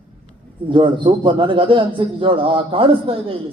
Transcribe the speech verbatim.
ಜೋಳ ಸೂಪರ್. ನನಗೆ ಅದೇ ಅನ್ಸಿದ್ದು ಜೋಳ ಕಾಣಿಸ್ತಾ ಇದೆ ಇಲ್ಲಿ.